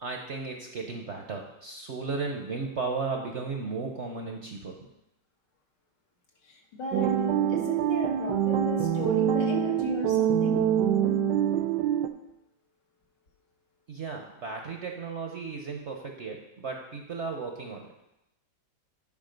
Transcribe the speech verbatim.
I think it's getting better. Solar and wind power are becoming more common and cheaper. But isn't there a problem with storing the energy or something? Yeah, battery technology isn't perfect yet, but people are working on it.